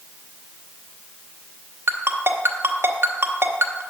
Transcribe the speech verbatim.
(no speech)